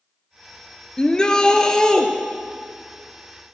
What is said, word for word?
No!